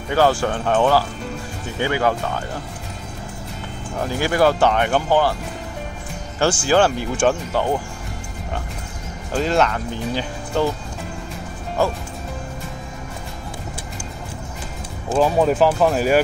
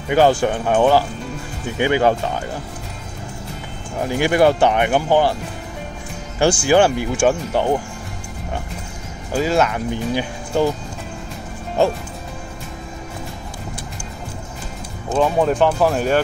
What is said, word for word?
比較上係可能年紀比較大啦，啊年紀比較大咁可能有時可能瞄準唔到，啊有啲難免嘅都好。好啦，咁我哋翻返嚟呢一